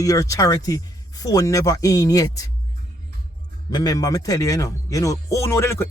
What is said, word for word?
your charity phone never in yet. Remember, me tell you, you know, you know, who know the little